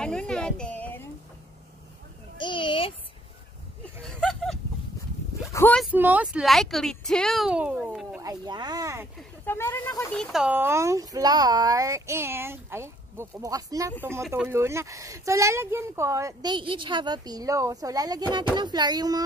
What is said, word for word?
Ano natin is who's most likely to? Ayan. So, meron ako ditong flour and, ay, bukas na, tumutulo na. So, lalagyan ko, they each have a pillow. So, lalagyan natin ng flour yung mga